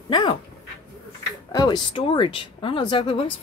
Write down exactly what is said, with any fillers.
No. Oh, it's storage. I don't know exactly what it's for.